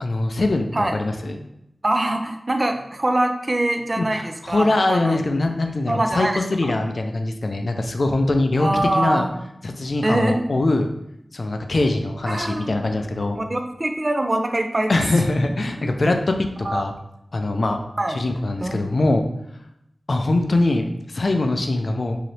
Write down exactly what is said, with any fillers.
あの、セブンってわはい。かります？あ、なんか、ホラー系じゃないですか、ホラーじゃないですけど、多分。なん、なんて言うんだろう、ホラーじゃないでサイコスリラーすか？みたいな感じですかね。なんかすごい本当に猟奇的なあ殺人あー、犯をえ追う、そのなんか刑事の話みたいな感じなんですけど、もう猟奇的なのもお腹いっぱいです。なんかブラッド・ピットが、ああの、まあ、主人公なんですけどはい。も、あ、本当に最後のシーンがもう、